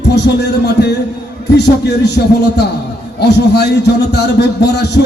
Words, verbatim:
ফসলের মাঠে কৃষকের সফলতা, অসহায় জনতার বুক ভরা